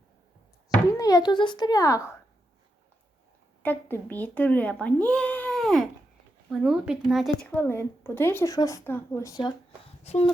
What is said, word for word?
Спільно, я тут застряг. Так тобі треба. Ні! Минуло п'ятнадцять хвилин. Подивимося, що сталося.